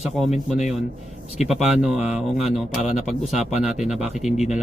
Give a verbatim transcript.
sa comment mo na yon. Maski pa paano, uh, o nga no, para napag-usapan natin na bakit hindi na